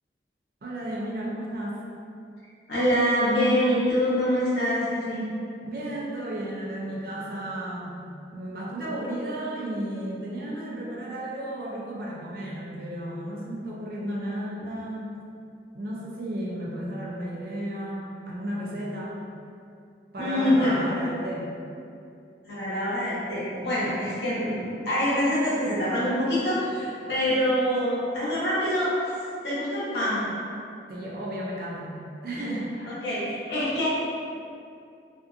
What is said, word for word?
Hola, Dios, ¿cómo estás? Hola, bien, ¿y tú cómo estás, Sofi? Bien, todo bien. Acá en mi casa, mm, bastante aburrida y tenía ganas de preparar algo rico para comer, pero no se me está ocurriendo nada. No sé si me puedes dar alguna idea, alguna receta para Mm, bueno, la hora del té. para la hora del té. Bueno, es que mm, hay recetas que se tardan un poquito, pero algo rápido. ¿Te gusta el pan? Sí, obvio, me encanta. Ok, es que